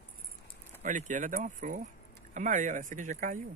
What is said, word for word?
Olha aqui, ela dá uma flor amarela. Essa aqui já caiu.